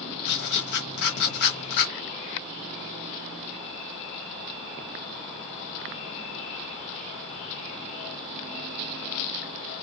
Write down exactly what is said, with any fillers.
(no speech)